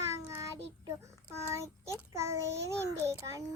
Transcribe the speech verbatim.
അങ്ങാടിട്ടു ആയിരക്കലയിലെൻ്റെ കണ്ണു